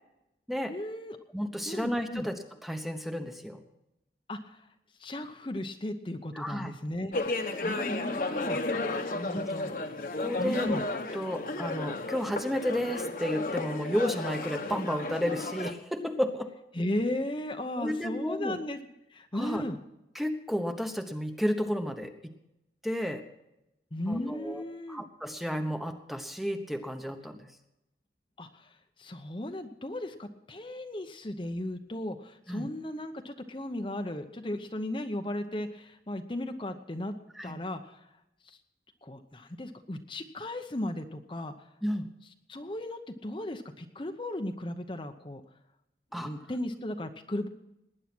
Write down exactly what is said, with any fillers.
で、うほんと知らないーん、うんうん。人たちと対戦するんですよ。あ、シャッフルしてっていうことなんはい。ですね。Que tiene, creo ella. Sí, sí, por la noche. で、ほん と、あの「今日初めてです」って言っても、もう容赦ないくらいバンバン撃たれるし。へえ、ああ、それでもそうなんですはい。うん。結構私たちも行けるところまで行って、うあの、勝ーん。った試合もあったしっていう感じだったんです。あ、そうなんどうですか？テニスで言うと、うん。そんななんかちょっと興味がある、ちょっと人にね、呼ばれて、ま、行ってみるかってなっはい。たら、すこうなんてんすか、打ち返すまでとか、うん。そういうのってどうですか？ピックルボールに比べたらこう、うん、テあ。ニスとだからピックル